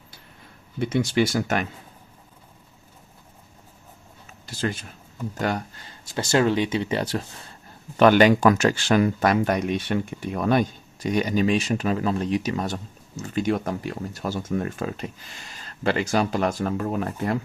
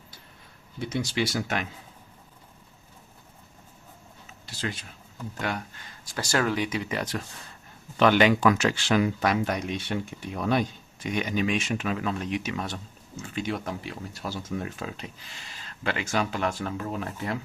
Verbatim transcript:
between space and time. त्यसो the special relativity आज the length contraction, time dilation किती हो ना ये animation तो ना नॉर्मली यूट्यूब में आजम video tampi omin chazong to refer to. But example as number one I P M